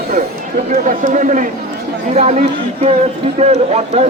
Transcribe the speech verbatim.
সুপ্রিয় দর্শক মন্ডলী, বিরালি শীতের শীতের অধ্যায়